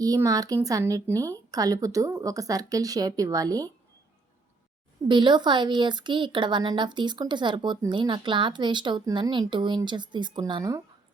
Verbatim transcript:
ఈ మార్కింగ్స్ అన్నిటినీ కలుపుతూ ఒక సర్కిల్ షేప్ ఇవ్వాలి. బిలో ఫైవ్ ఇయర్స్కి ఇక్కడ వన్ అండ్ హాఫ్ తీసుకుంటే సరిపోతుంది. నా క్లాత్ వేస్ట్ అవుతుందని నేను టూ ఇంచెస్ తీసుకున్నాను.